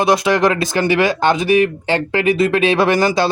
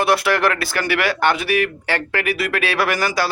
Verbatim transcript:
দশ টাকা করে ডিসকাউন্ট দিবে। আর যদি এক পেটি দুই পেটি এইভাবে নেন তাহলে